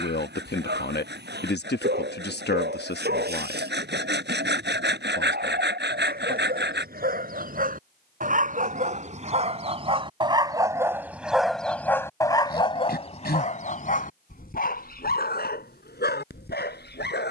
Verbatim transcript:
will depend upon it, it is difficult to disturb the system of life.